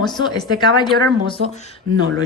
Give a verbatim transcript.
Este caballero hermoso no lo